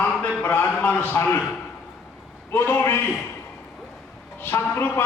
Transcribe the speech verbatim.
ਤੇ ਬਰਾਜਮਾਨ ਸਨ। ਉਦੋਂ ਵੀ ਸਤਿਗੁਰੂ